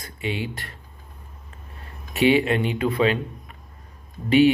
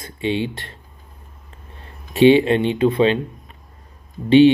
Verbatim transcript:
eight. K I need to find. D